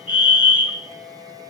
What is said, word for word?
(no speech)